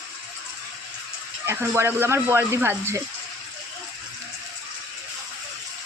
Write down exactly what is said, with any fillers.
এখন বড়াগুলো আমার বড়দি ভাজছে।